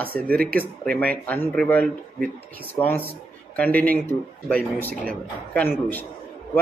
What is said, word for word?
as a lyricist remain unrivaled with his songs continuing to by music level. Conclusion.